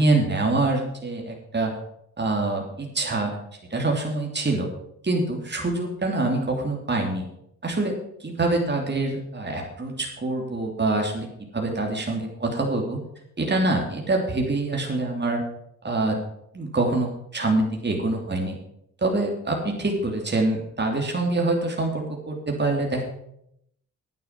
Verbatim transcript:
নিয়ে নেওয়ার যে একটা আ ইচ্ছা সেটা সবসময় ছিল। কিন্তু সুযোগটা না আমি কখনো পাইনি। আসলে কিভাবে তাদের আ অ্যাপ্রোচ করব বা আসলে কিভাবে তাদের সঙ্গে কথা বলব, এটা না এটা ভেবেই আসলে আমার আ কখনো সামনের দিকে এগোনো হয়নি। তবে আপনি ঠিক বলেছেন, তাদের সঙ্গে হয়তো সম্পর্ক করতে পারলে দেখা